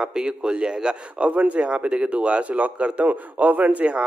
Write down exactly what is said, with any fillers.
यहाँ पे ये खुल जाएगा। और फ्रेंड्स यहाँ पे देखिए दोबारा से लॉक करता हूँ और फ्रेंड्स यहाँ